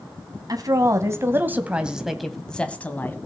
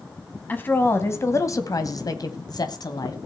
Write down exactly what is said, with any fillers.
After all, it is the little surprises that give zest to life.